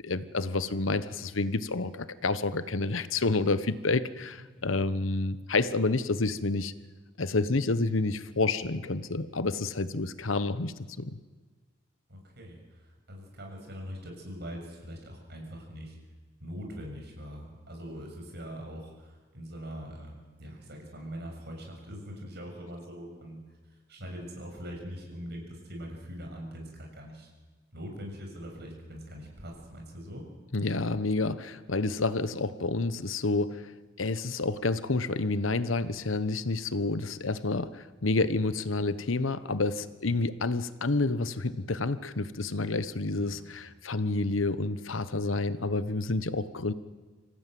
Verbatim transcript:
Äh, also, was du gemeint hast, deswegen gibt's auch noch gar gab's auch gar keine Reaktion oder Feedback. Ähm, heißt aber nicht, dass ich's mir nicht es heißt nicht, dass ich mir nicht vorstellen könnte, aber es ist halt so, es kam noch nicht dazu. Okay. Also, es kam jetzt ja noch nicht dazu, weil es vielleicht auch einfach nicht notwendig war. Also, es ist ja auch in so 'ner, äh, ja, ich sage jetzt mal, Männerfreundschaft ist es natürlich auch immer so, man schneidet jetzt auch vielleicht nicht unbedingt das Thema Gefühle an, wenn's grad gar nicht notwendig ist oder vielleicht, wenn's gar nicht passt. Meinst du so? Ja, mega. Weil die Sache ist auch bei uns ist so es ist auch ganz komisch, weil irgendwie nein sagen ist ja nicht nicht so das erst mal mega emotionale Thema, aber es irgendwie alles andere, was so hinten dran knüpft, ist immer gleich so dieses Familie und Vater sein, aber wir sind ja auch grün